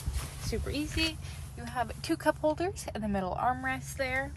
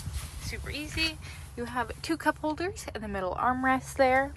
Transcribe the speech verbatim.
Super easy. You have two cup holders and the middle armrest there.